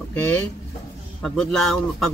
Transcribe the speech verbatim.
Okay? Pagod lang, pag